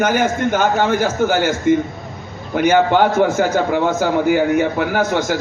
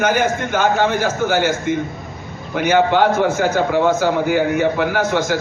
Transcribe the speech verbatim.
झाले असतील, दहा कामे जास्त झाले असतील, पण या पाच वर्षाच्या प्रवासामध्ये आणि या पन्नास वर्षाच्या